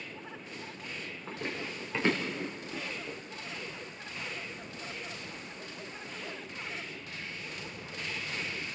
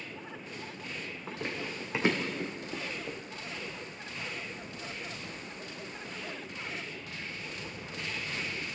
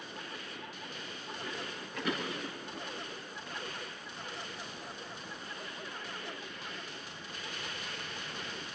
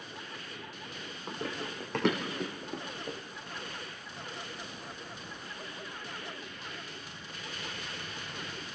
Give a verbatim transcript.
(no speech)